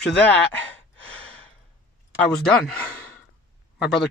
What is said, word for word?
after that, I was done. My brother